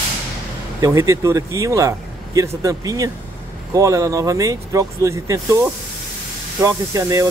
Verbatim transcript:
Tem um retentor aqui e um lá. Tira essa tampinha, cola ela novamente, troca os dois retentores, troca esse anel